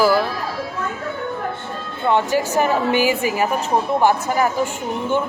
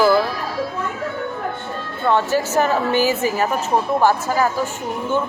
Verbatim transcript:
Projects are amazing. এত ছোট বাচ্চারা এত সুন্দর